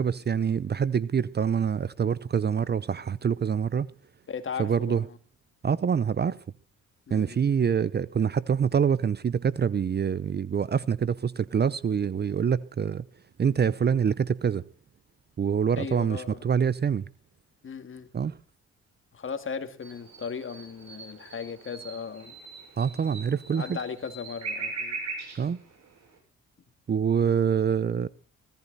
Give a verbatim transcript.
بس يعني بحد كبير طالما انا اختبرته كذا مرة وصححت له كذا مرة. بقيت عارفه فبرضه بقى. اه طبعا هبقى عارفه. يعني امم. في كنا حتى واحنا طلبة كان في دكاترة بي... بيوقفنا كده في وسط الكلاس وي... ويقول لك آه، انت يا فلان اللي كاتب كذا، والورقة طبعا ايوه مش اه. مكتوب عليها اسامي. امم. اه. خلاص عرف من الطريقة من الحاجة كذا اه اه. اه طبعا عرف كل عدى حاجة. عليه كذا مرة اه. اه. و